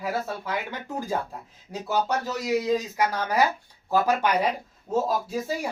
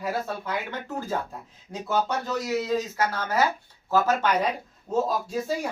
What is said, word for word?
Ferrous sulphide में टूट जाता है। कॉपर जो ये, ये इसका नाम है कॉपर पायराइड, वो जैसे ही